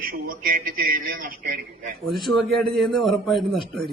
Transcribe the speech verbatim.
Shoe ഒക്കെ ആയിട്ട് ചെയ്യല് നഷ്ടമായിരിക്കും. ഒരു ഷൂ ഒക്കെ ആയിട്ട് ചെയ്യുന്നത് ഉറപ്പായിട്ട് നഷ്ടമായിരിക്കും.